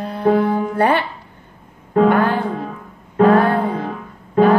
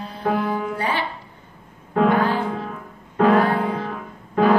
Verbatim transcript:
และไป